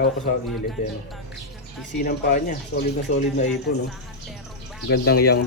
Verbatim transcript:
Ako pa sa gilid eh. Isi ng paa niya, solid na solid na ipon, no? Gandang yang